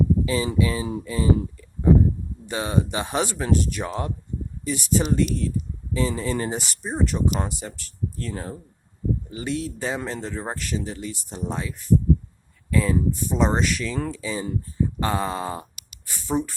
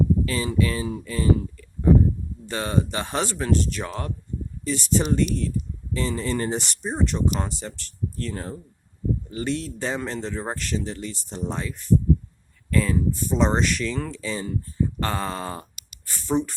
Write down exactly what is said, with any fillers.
And and and the the husband's job is to lead. And, and in a spiritual concept, you know, lead them in the direction that leads to life and flourishing and uh fruitful